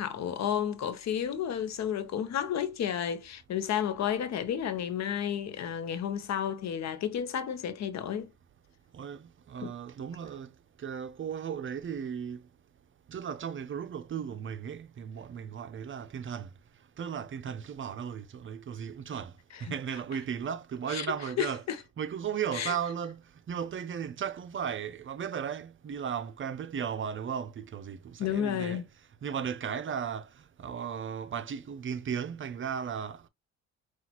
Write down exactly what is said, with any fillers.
hậu ôm cổ phiếu, ơ, xong rồi cũng hốt quá trời. Làm sao mà cô ấy có thể biết là ngày mai, ờ, ngày hôm sau thì là cái chính sách nó sẽ thay đổi? Ôi, ờ, đúng là cái cô Hoa hậu đấy thì rất là trong cái group đầu tư của mình ấy thì bọn mình gọi đấy là thiên thần. Tức là thiên thần cứ bảo đâu thì chỗ đấy kiểu gì cũng chuẩn. Nên là uy tín lắm, từ bao nhiêu năm rồi cơ. Mình cũng không hiểu sao luôn. Nhưng mà tuy nhiên thì chắc cũng phải, bạn biết rồi đấy, đi làm quen biết nhiều mà đúng không? Thì kiểu gì cũng sẽ Đúng như rồi. thế. Nhưng mà được cái là ờ, bà chị cũng kín tiếng, thành ra là